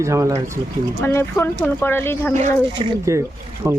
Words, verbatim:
ঝামেলা হয়েছিল কি মানে ফোন ফোন করালেই ঝামেলা হয়েছিল কে ফোন